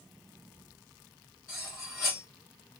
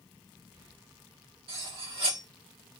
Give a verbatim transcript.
(no speech)